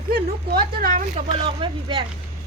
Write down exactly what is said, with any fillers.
ขึ้นนุกโกดจะลามันกับบอลองไหมพี่แบง